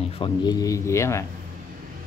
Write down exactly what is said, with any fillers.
phần dĩa dĩa mà